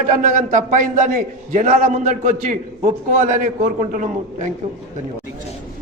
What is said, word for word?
అన్నగాని తప్పైందని జనాల ముందటికి వచ్చి ఒప్పుకోవాలని కోరుకుంటున్నాము. థ్యాంక్ యూ, ధన్యవాదాలు.